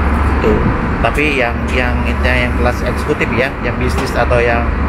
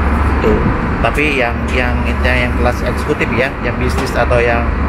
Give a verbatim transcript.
tuh. Tapi yang yang yang kelas eksekutif ya, yang bisnis atau yang